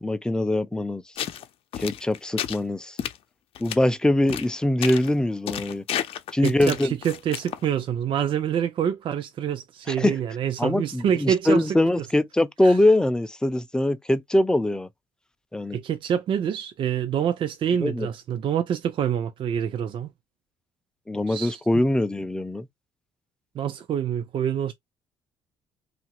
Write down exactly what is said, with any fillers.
makinede yapmanız, ketçap sıkmanız. Bu başka bir isim diyebilir miyiz buna? Çiğ köfte. Çiğ köfteyi sıkmıyorsunuz. Malzemeleri koyup karıştırıyorsunuz. Şey değil yani. En son üstüne ketçap sıkıyorsunuz. Ketçap da oluyor yani. İster istemez ketçap oluyor. Yani. E ketçap nedir? E, domates değil midir evet. aslında? Domates de koymamak gerekir o zaman. Domates koyulmuyor diye biliyorum ben. Nasıl koyulmuyor? Koyulur.